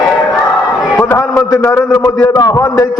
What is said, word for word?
प्रधानमंत्री नरेंद्र मोदी आह्वान द्यायचं